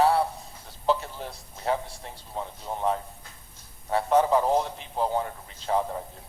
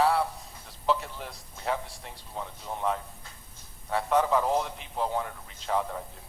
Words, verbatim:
have this bucket list, we have these things we want to do in life. And I thought about all the people I wanted to reach out that I didn't.